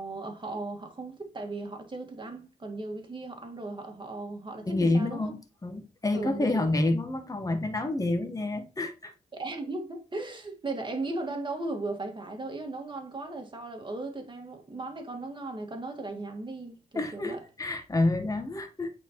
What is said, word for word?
họ họ không thích tại vì họ chưa thử ăn, còn nhiều khi họ ăn rồi họ họ họ lại thích thì nghiện sao đúng đúng không? không? Ừ. Ê, có Ừ khi họ nghiện quá mất công mày phải nấu nhiều đó nha. nên là em nghĩ là nó nấu vừa vừa phải phải thôi, ý là nấu ngon quá rồi sau là ừ từ nay món này con nấu ngon này con nấu cho cả nhà ăn đi, kiểu kiểu vậy. Ừ đó.